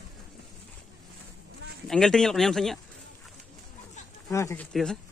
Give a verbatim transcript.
एंगल ठीक है, ᱧᱮᱞ ᱥᱟᱹᱧᱟ ᱦᱮᱸ ᱴᱷᱤᱠ ᱴᱷᱤᱠ আছে।